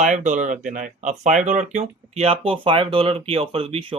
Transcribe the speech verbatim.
Five dollar रख देना है। अब फाइव डॉलर क्यों कि आपको फाइव डॉलर की ऑफर्स भी शो